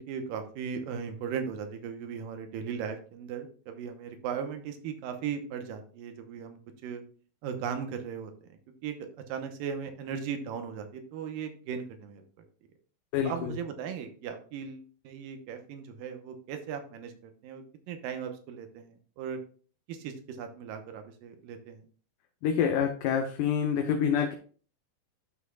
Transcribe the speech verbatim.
देखिए काफ़ी अ, इम्पोर्टेंट हो जाती है कभी-कभी हमारे डेली लाइफ़ के अंदर, कभी हमें रिक्वायरमेंट इसकी काफ़ी पड़ जाती है जब भी हम कुछ अ, काम कर रहे होते हैं क्योंकि एक अचानक से हमें एनर्जी डाउन हो जाती है, तो ये गेन करने में हेल्प करती है। तो आप बिल्कुल। मुझे बताएँगे कि आपकी लिए ये कैफ़ीन जो है वो कैसे आप मैनेज करते हैं और कितने टाइम आप इसको लेते हैं? और किस चीज़ के साथ मिलाकर आप इसे लेते हैं? देखिए अ, कैफ़ीन देखिए बिना